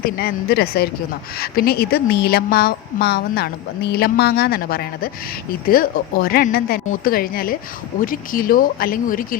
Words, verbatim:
തിന്നാൻ എന്ത് രസമായിരിക്കും എന്നോ. പിന്നെ ഇത് നീലമാ മാവെന്നാണ് നീലമാങ്ങ എന്നാണ് പറയണത്. ഇത് ഒരെണ്ണം തന്നെ മൂത്ത് കഴിഞ്ഞാൽ ഒരു കിലോ അല്ലെങ്കിൽ ഒരു കിലോ